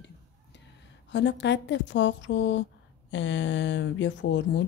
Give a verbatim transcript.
حالا قد فاق رو یه فرمول